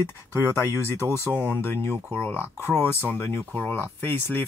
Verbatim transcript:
Toyota use it also on the new Corolla Cross, on the new Corolla facelift.